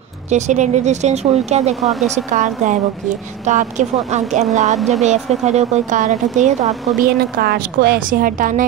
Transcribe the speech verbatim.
जैसे render distance full किया, देखो कैसे कार गायब होती है। तो आपके फ़ोन आप जब एफ पे खड़े हो कोई कार हटती है तो आपको भी है ना कार्स को ऐसे हटाना है।